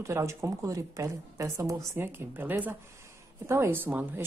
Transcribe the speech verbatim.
tutorial de como colorir pele dessa mocinha aqui, beleza? Então é isso, mano.